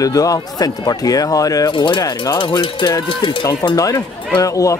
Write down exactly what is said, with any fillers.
At Senterpartiet har og regjeringen holdt distriktene for narr, og at